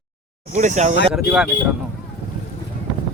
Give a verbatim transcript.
पुढे गर्दी बा मित्रांनो.